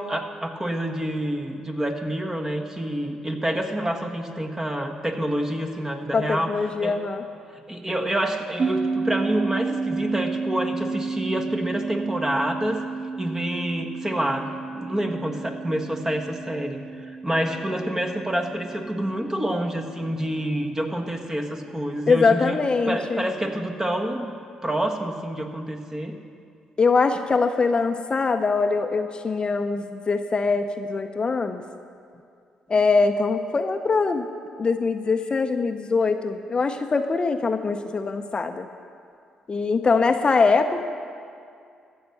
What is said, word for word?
A, a coisa de, de Black Mirror, né? Que ele pega essa relação que a gente tem com a tecnologia, assim, na vida Com a real. tecnologia, É, aham. eu, eu acho que, eu, tipo, pra mim, o mais esquisito é, tipo, a gente assistir as primeiras temporadas e ver, sei lá, não lembro quando sa- começou a sair essa série. Mas, tipo, nas primeiras temporadas parecia tudo muito longe, assim, de, de acontecer essas coisas. E hoje em dia pare- Exatamente. parece que é tudo tão próximo, assim, de acontecer. Eu acho que ela foi lançada, olha, eu, eu tinha uns dezessete, dezoito anos. É, então foi lá pra dois mil e dezessete, dois mil e dezoito. Eu acho que foi por aí que ela começou a ser lançada. E então nessa época